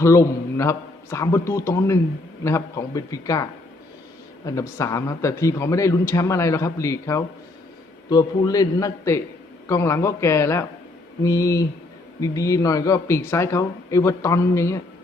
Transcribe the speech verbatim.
ถล่มนะครับสามประตูต่อหนึ่งนะครับของเบนฟิก้าอันดับสามนะแต่ทีมเขาไม่ได้ลุ้นแชมป์อะไรหรอกครับลีกเขาตัวผู้เล่นนักเตะกองหลังก็แก่แล้วมีดีๆหน่อยก็ปีกซ้ายเขาเอเวอร์ตันอย่างเงี้ย